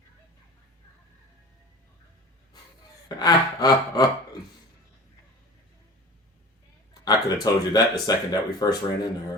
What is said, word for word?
I could have told you that the second that we first ran into her.